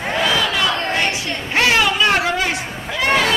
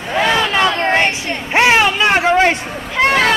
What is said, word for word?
Hell inauguration! Hell inauguration!